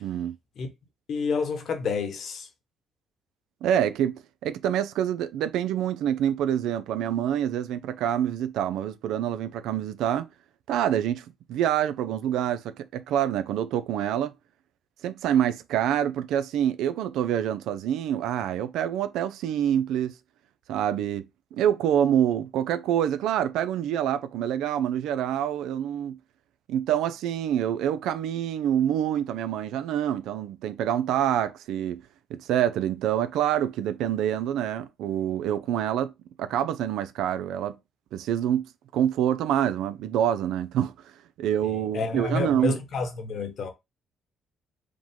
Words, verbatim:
Hum. E e elas vão ficar dez. É, é que é que também essas coisas de depende muito, né, que nem, por exemplo, a minha mãe às vezes vem pra cá me visitar, uma vez por ano ela vem pra cá me visitar, tá, daí a gente viaja pra alguns lugares, só que é claro, né, quando eu tô com ela, sempre sai mais caro, porque assim, eu quando tô viajando sozinho, ah, eu pego um hotel simples, sabe? Eu como qualquer coisa, claro, pego um dia lá pra comer legal, mas no geral eu não. Então, assim, eu, eu caminho muito, a minha mãe já não, então tem que pegar um táxi, etcétera. Então, é claro que dependendo, né, o, eu com ela acaba sendo mais caro, ela precisa de um conforto a mais, uma idosa, né? Então, Sim, eu, é, eu já é o não. mesmo caso do meu, então.